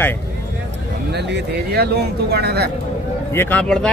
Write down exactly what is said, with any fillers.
हमने लिए थे जी लोम तो गाने था। ये कहाँ पड़ता है?